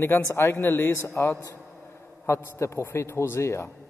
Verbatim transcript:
Eine ganz eigene Lesart hat der Prophet Hosea.